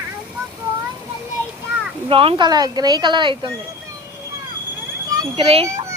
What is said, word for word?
brown colour grey colour అవుతుంది grey